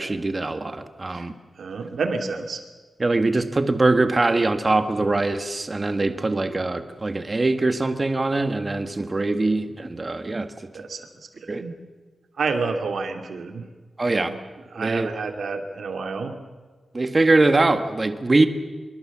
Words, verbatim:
actually do that a lot. Um, uh, that makes sense. Yeah, like they just put the burger patty on top of the rice, and then they put like a like an egg or something on it, and then some gravy, and uh, yeah, it's, it's, that sounds good. Great. I love Hawaiian food. Oh yeah, I they, haven't had that in a while. They figured it out. Like we.